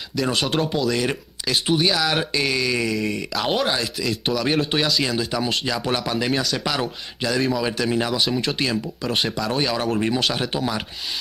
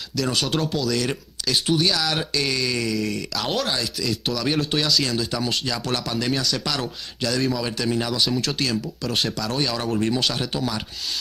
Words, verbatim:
de nosotros poder estudiar. Eh, ahora eh, todavía lo estoy haciendo, estamos ya por la pandemia se paró, ya debimos haber terminado hace mucho tiempo, pero se paró y ahora volvimos a retomar.